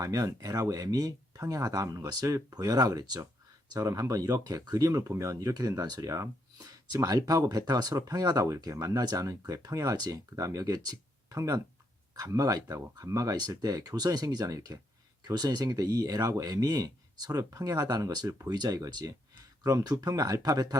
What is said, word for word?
하면 L하고 M이 평행하다는 것을 보여라 그랬죠. 자, 그럼 한번 이렇게 그림을 보면 이렇게 된다는 소리야. 지금 알파하고 베타가 서로 평행하다고, 이렇게 만나지 않은 그에 평행하지. 그 다음 여기에 직평면 감마가 있다고. 감마가 있을 때 교선이 생기잖아. 이렇게 교선이 생길 때 이 L하고 M이 서로 평행하다는 것을 보이자 이거지. 그럼 두 평면 알파 베타